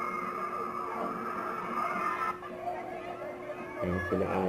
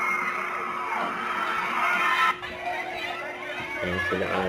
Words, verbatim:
Ayan sila